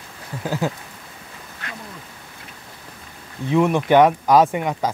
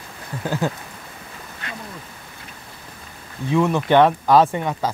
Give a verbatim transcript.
Y unos que hacen hasta